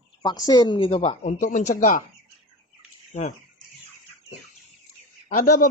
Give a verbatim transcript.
vaksin gitu Pak, untuk mencegah. Nah, ada